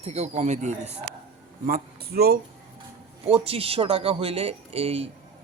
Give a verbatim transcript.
থেকেও কমে দিয়ে দিচ্ছি, মাত্র পঁচিশশো টাকা হইলে এই